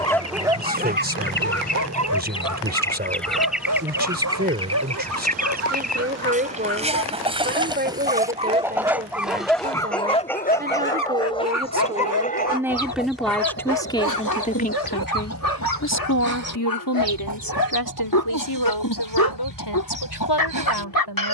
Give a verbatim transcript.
His face maybe resuming the priest's side, which is very interesting. The hero hurried away, letting Bright related their adventure of the magical ball and how the boy had stolen, and they had been obliged to escape into the Pink Country. A score of beautiful maidens, dressed in fleecy robes and rainbow tints, which fluttered around them